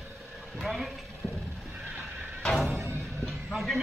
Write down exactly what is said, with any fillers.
Now give me